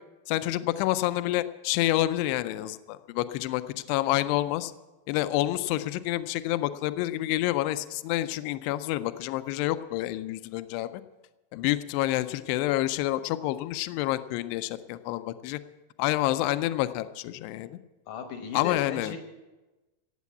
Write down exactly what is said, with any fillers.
Sen çocuk bakamasan da bile şey olabilir yani en azından. Bir bakıcı makıcı tamam aynı olmaz. Yine olmuşsa o çocuk yine bir şekilde bakılabilir gibi geliyor bana eskisinden çünkü imkansız öyle. Bakıcı makıcı da yok böyle elli yüz yıl önce abi. Yani büyük ihtimal yani Türkiye'de böyle şeyler çok olduğunu düşünmüyorum hani köyünde yaşarken falan bakıcı. Aynı fazla annen bakardı çocuğa yani. Abi iyi Ama de yani yani şey